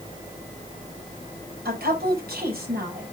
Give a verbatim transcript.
A coupled case knot.